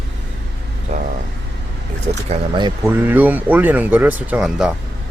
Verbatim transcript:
자, 여기서 어떻게 하냐면 볼륨 올리는 거를 설정한다.